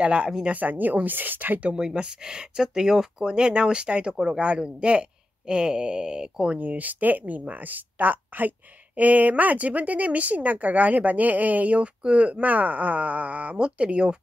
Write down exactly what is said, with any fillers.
たら皆さんにお見せしたいと思います。ちょっと洋服をね、直したいところがあるんで、えー、購入してみました。はい。えー、まあ自分でね、ミシンなんかがあればね、えー、洋服、まあ、あ持ってる洋服